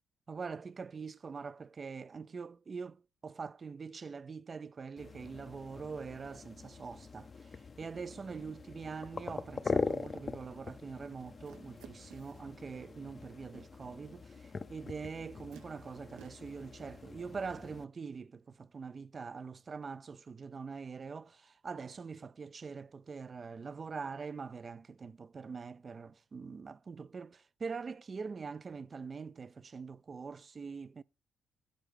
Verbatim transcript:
Ma guarda, ti capisco, Mara, perché anch'io io ho fatto invece la vita di quelli che il lavoro era senza sosta e adesso negli ultimi anni ho apprezzato molto perché ho lavorato in remoto moltissimo, anche non per via del Covid, ed è comunque una cosa che adesso io ricerco. Io per altri motivi, perché ho fatto una vita allo stramazzo su giù da un aereo, adesso mi fa piacere poter eh, lavorare, ma avere anche tempo per me, per, mm, appunto per per arricchirmi anche mentalmente facendo corsi.